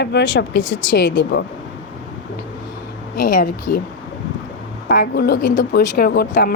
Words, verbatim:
তারপর সব কিছু ছেড়ে দেব। এই আর কি। পাগুলো কিন্তু পরিষ্কার করতে আমার